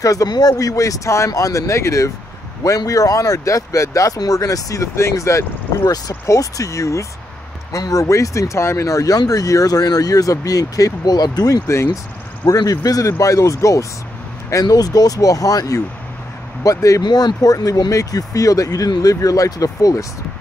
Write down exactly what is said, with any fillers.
Because the more we waste time on the negative, when we are on our deathbed, that's when we're going to see the things that we were supposed to use when we were wasting time in our younger years or in our years of being capable of doing things. We're going to be visited by those ghosts, and those ghosts will haunt you. But they, more importantly, will make you feel that you didn't live your life to the fullest.